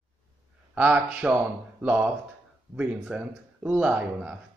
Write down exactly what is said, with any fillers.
Action! laughed Vincent Lionheart.